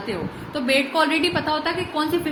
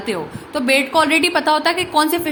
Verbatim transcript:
हो तो बेट को ऑलरेडी पता होता है कि कौन से